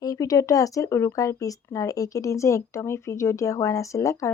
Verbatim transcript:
এই ভিডিঅ'টো আছিল উৰুকাৰ পিছদিনাৰ। এইকেইদিন যে একদমেই ভিডিঅ' দিয়া হোৱা নাছিলে কাৰণ